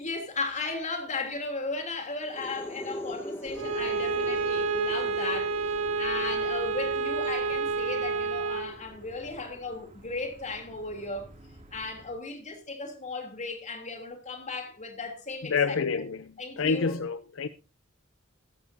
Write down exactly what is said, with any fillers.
Yes, I, I love that. You know, when I when I'm in a conversation, I definitely love that. And uh, with you, I can say that you know I, I'm really having a great time over here. And uh, we'll just take a small break, and we are going to come back with that same excitement. Definitely. Thank Thank you, you. so. Thank